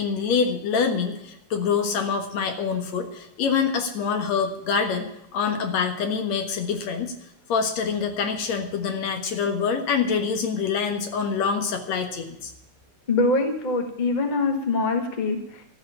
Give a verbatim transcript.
in le- learning to grow some of my own food. Even a small herb garden on a balcony makes a difference, fostering a connection to the natural world and reducing reliance on long supply chains. Growing food, even on a small scale,